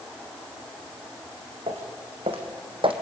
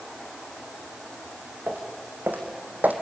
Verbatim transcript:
(no speech)